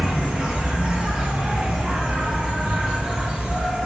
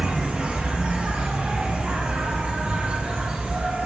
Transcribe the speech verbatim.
(no speech)